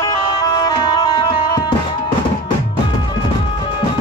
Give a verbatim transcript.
(no speech)